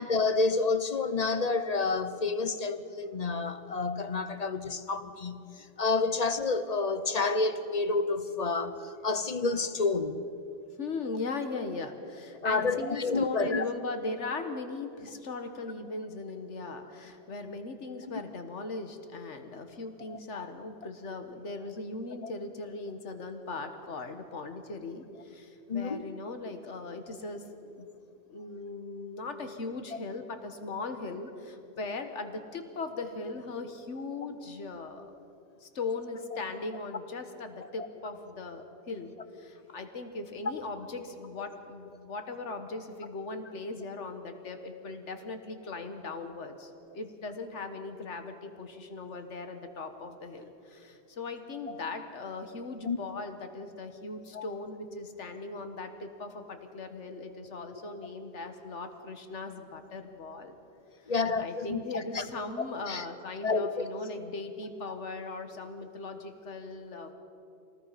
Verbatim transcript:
Uh, there's also another uh, famous temple in uh, uh, Karnataka, which is Hampi, uh, which has a, uh chariot made out of uh, a single stone. Hmm, yeah, yeah, yeah. Uh, And the single name stone, I is remember there are many historical events in India where many things were demolished and a few things are you know, preserved. There was a union territory in southern part called Pondicherry, where you know, like uh, it is a s- mm, not a huge hill but a small hill where at the tip of the hill a huge uh, stone is standing on just at the tip of the hill. I think if any objects, what whatever objects, if you go and place here on the tip, it will definitely climb downwards. It doesn't have any gravity position over there at the top of the hill. So I think that uh, huge ball, that is the huge stone which is standing on that tip of a particular hill, it is also named as Lord Krishna's butter ball. yeah, that I is think it is some uh, kind of, you know, like deity power or some mythological uh,